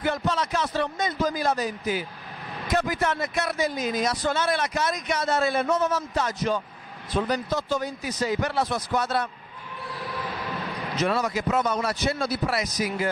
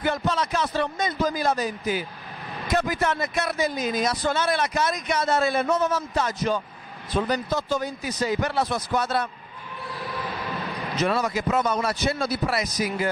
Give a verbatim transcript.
al Palacastro nel duemilaventi. Capitan Cardellini a suonare la carica, a dare il nuovo vantaggio sul ventotto ventisei per la sua squadra. Giulianova che prova un accenno di pressing.